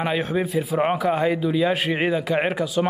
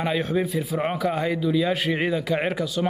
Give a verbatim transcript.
ay xubin firfircoon ka ahayd duuliyaashii ciidanka cirka Soomaaliya